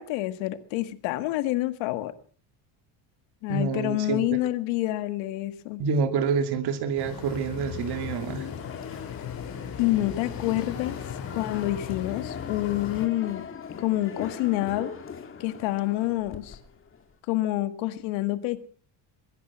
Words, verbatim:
eso, era- te estábamos haciendo un favor. Ay, No, pero yo muy siempre, inolvidable eso. yo me acuerdo que siempre salía corriendo a decirle a mi mamá. ¿Y no te acuerdas cuando hicimos un, como un cocinado que estábamos como cocinando